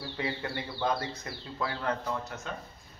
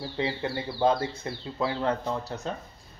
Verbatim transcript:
Paint करने के बाद एक सेल्फी पॉइंट बनाता हूँ अच्छा सा।